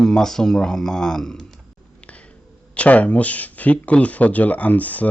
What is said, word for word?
মাসুম রহমান। ছয় মুশফিকুল ফজল আনসার।